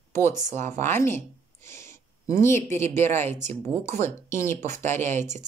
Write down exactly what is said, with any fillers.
Под словами не перебирайте буквы и не повторяйте